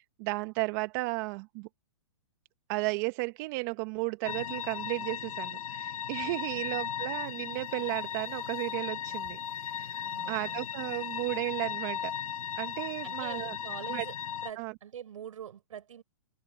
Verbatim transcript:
దాని తర్వాత బు అదయ్యేసరికి నేనొక మూడు తరగతులు కంప్లీట్ జేసేసాను. ఈ లోపల 'నిన్నే పెళ్లాడతా' అని ఒక సీరియలొచ్చింది. అదొక మూడేళ్ళనమాట. అంటే మా అంటే ఈ కాలేజ్ మడ్ ప్ర ఆ! అంటే మూడు రో ప్రతి